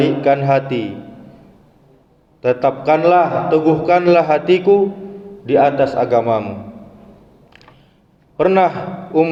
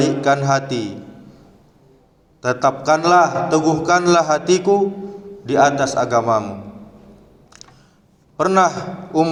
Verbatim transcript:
baikkan hati. Tetapkanlah, teguhkanlah hatiku di atas agamamu. Pernah um